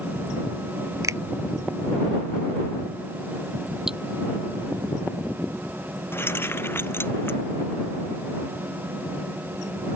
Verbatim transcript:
(no speech)